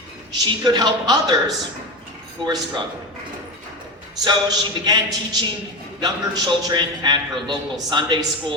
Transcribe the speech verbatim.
she could help others who were struggling. So she began teaching younger children at her local Sunday school.